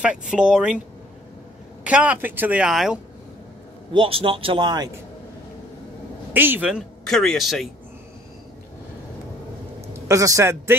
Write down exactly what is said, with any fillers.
Perfect flooring, carpet to the aisle. What's not to like? Even courier seat. As I said,